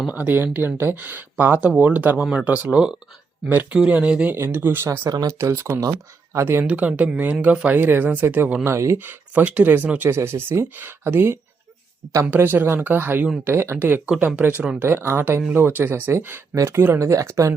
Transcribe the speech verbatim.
అది ఏంటి అంటే పాత ఓల్డ్ థర్మామీటర్స్లో మెర్క్యూరీ అనేది ఎందుకు యూజ్ చేస్తారనేది తెలుసుకుందాం. అది ఎందుకంటే మెయిన్గా ఫైవ్ రీజన్స్ అయితే ఉన్నాయి. ఫస్ట్ రీజన్ వచ్చేసేసి అది టెంపరేచర్ కనుక హై ఉంటే, అంటే ఎక్కువ టెంపరేచర్ ఉంటే ఆ టైంలో వచ్చేసేసి మెర్క్యూరీ అనేది ఎక్స్పాండ్